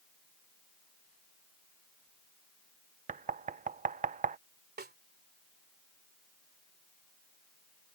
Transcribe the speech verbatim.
(no speech)